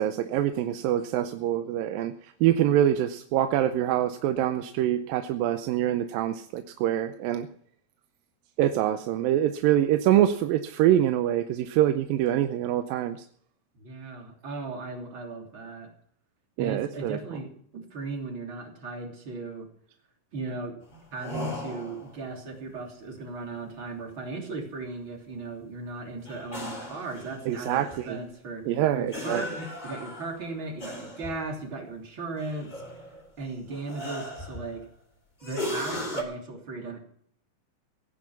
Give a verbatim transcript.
access. Like everything is so accessible over there, and you can really just walk out of your house, go down the street, catch a bus, and you're in the town's like square, and it's awesome. It, it's really, it's almost, it's freeing in a way because you feel like you can do anything at all times. Yeah. Oh, I, I love that. Yeah, yeah it's, it's really definitely cool. Freeing when you're not tied to, you know, having to guess if your bus is going to run out of time, or financially freeing if, you know, you're not into owning cars. That's exactly. the expense for yeah, exactly. You got your car payment, you got your gas, you got your insurance, any damages. So like the added financial freedom